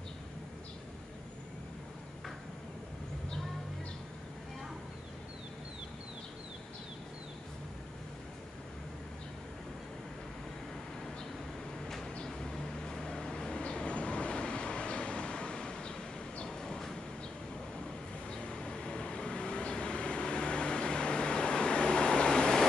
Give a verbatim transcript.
(no speech)